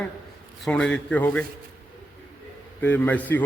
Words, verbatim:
ਸੋਨੇ ਦੇ ਇੱਕੇ ਹੋ ਗਏ ਤੇ ਮੈਸੀ